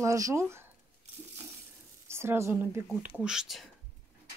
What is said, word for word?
Ложу, сразу набегут кушать.